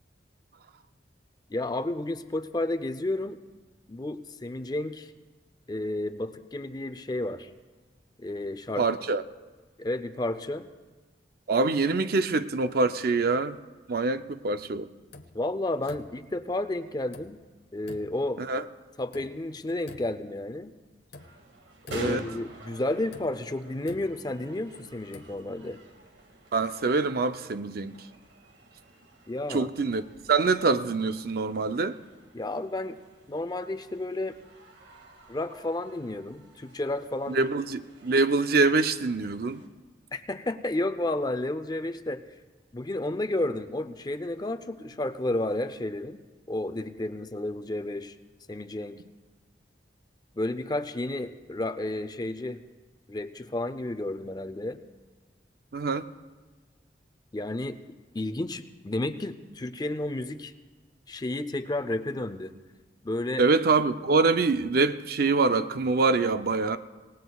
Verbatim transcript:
Ya abi bugün Spotify'da geziyorum. Bu Semi Cenk e, Batık Gemi diye bir şey var. E, şarkı. Parça. Evet, bir parça. Abi yeni mi keşfettin o parçayı ya? Manyak bir parça o. Valla ben ilk defa denk geldim. E, o Aha, Top ellinin içine denk geldim yani. E, evet. Güzel de bir parça. Çok dinlemiyordum. Sen dinliyor musun Semi Cenk normalde? Ben severim abi Sammy Cenk. Ya Çok dinledim. Sen ne tarz dinliyorsun normalde? ya abi ben normalde işte böyle rock falan dinliyordum. Türkçe rock falan Level, C- Level C beş dinliyordun. Yok vallahi Level C beşte. Bugün onu da gördüm. O şeyde ne kadar çok şarkıları var ya şeylerin. O dediklerinin mesela Level C beş, Semi Cenk. Böyle birkaç yeni ra- e, şeyci, rapçi falan gibi gördüm herhalde. Aha. Yani ilginç. Demek ki Türkiye'nin o müzik şeyi tekrar rap'e döndü. Böyle Evet abi bu ara bir rap şeyi var, akımı var ya baya.